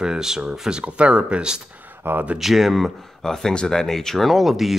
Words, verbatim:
or physical therapist, uh, the gym, uh, things of that nature. And all of these